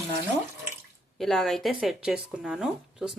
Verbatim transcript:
చేసుకున్నాను. ఇలాగైతే సెట్ చేసుకున్నాను చూసి